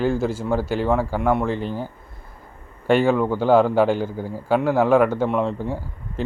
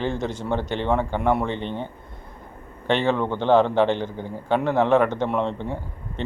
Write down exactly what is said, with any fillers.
வெளியில் தெரிச்ச மாதிரி தெளிவான கண்ணாமூலி இல்லைங்க. கைகள் ஊக்கத்தில் அருந்தாடையில் இருக்குதுங்க. கண் நல்ல ரெட்டத்தமிழ் அமைப்புங்க.